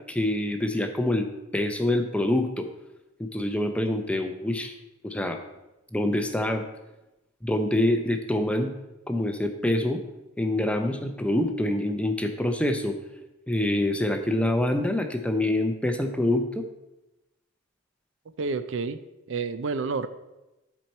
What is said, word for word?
que decía como el peso del producto. Entonces yo me pregunté, uy, o sea, ¿dónde está, dónde le toman como ese peso en gramos al producto? ¿En, en- en qué proceso? Eh, ¿será que es la banda la que también pesa el producto? Ok, ok. Eh, bueno, no.